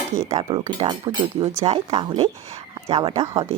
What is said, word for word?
খেয়ে তারপর ওকে ডাকবো, যদিও যায় তাহলে যাওয়াটা হবে।